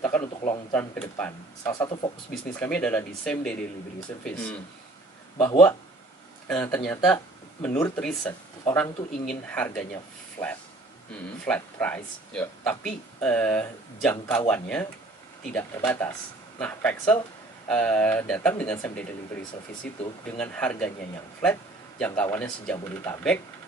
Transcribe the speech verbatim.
Kita kan untuk long term ke depan. Salah satu fokus bisnis kami adalah di same day delivery service. Hmm. Bahwa uh, ternyata menurut riset orang tuh ingin harganya flat, hmm. flat price, yeah. tapi uh, jangkauannya tidak terbatas. Nah, Paxel uh, datang dengan same day delivery service itu dengan harganya yang flat, jangkauannya se-Jabodetabek,